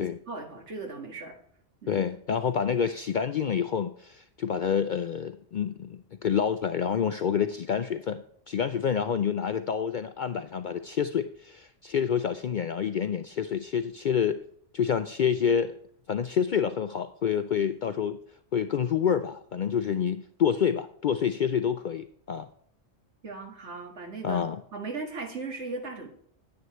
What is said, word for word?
对泡一泡，这个倒没事儿。嗯对，然后把那个洗干净了以后，就把它呃嗯给捞出来，然后用手给它挤干水分，挤干水分，然后你就拿一个刀在那案板上把它切碎，切的时候小心点，然后一点一点切碎，切切的就像切一些，反正切碎了很好，会会到时候会更入味儿吧，反正就是你剁碎吧，剁碎切碎都可以啊行，好，把那个啊。哦，梅干菜其实是一个大整